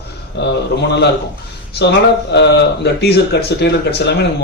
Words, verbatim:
ரொம்ப நல்லா இருக்கும். ஸோ அதனால இந்த டீசர் கட்ஸ் ட்ரெய்லர் கட்ஸ் எல்லாமே எனக்கு